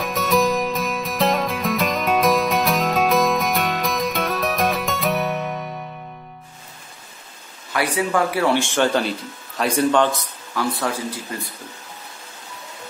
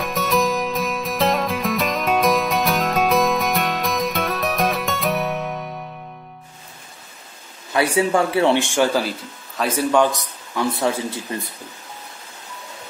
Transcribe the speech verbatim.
হাইজেনবার্গের অনিশ্চয়তা নীতি, হাইজেনবার্গস uncertainty principle.